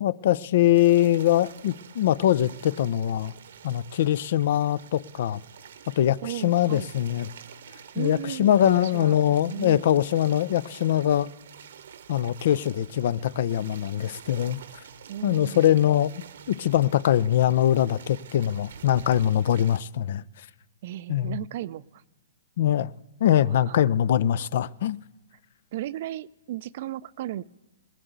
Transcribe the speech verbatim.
私が、いまあ、当時行ってたのは、あの、霧島とか、あと屋久おお、島ではい。すね。屋久うん、島が、あ鹿児島。の、えー鹿児島の屋久島が、あの、九州で一番高い山なんですけど、うあの、それん。の一番高い宮之浦岳っていうのも何回も登りましたね。えー何え回も。えねえええ何回も登りました。どれぐらい時間はかかるん